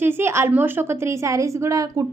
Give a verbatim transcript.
వచ్చేసి ఆల్మోస్ట్ ఒక త్రీ శారీస్ కూడా కుట్